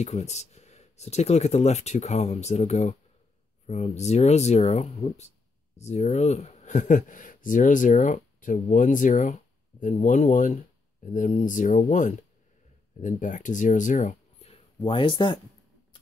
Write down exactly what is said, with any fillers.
sequence. So take a look at the left two columns. It'll go from zero, zero, whoops, zero, zero, zero to one, zero, then one, one, and then zero, one, and then back to zero, zero. Why is that?